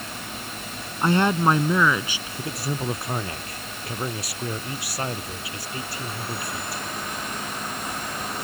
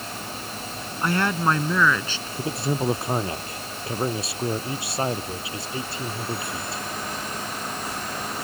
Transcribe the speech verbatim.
I had my marriage. Look at the symbol of Karnak, covering a square each side of which is eighteen hundred feet.